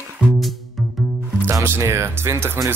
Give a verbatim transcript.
Dames en heren, twintig minuten